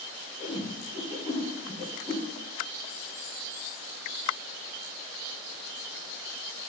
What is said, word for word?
(no speech)